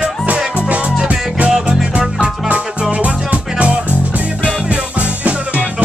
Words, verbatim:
(no speech)